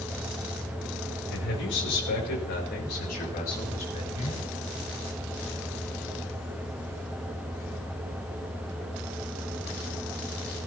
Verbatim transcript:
And have you suspected nothing since your vessel has been here?